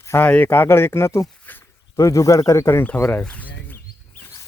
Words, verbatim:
હા એક આગળ એક નહોતું તો જુગાડ કરી કરીને ખબર આવ્યું.